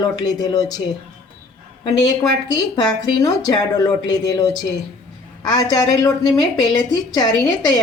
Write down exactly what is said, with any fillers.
લોટ લીધેલો છે અને એક વાટકી ભાખરીનો જાડો લોટ લીધેલો છે। આ ચારે લોટને મેં પહેલેથી જ ચારીને તૈયાર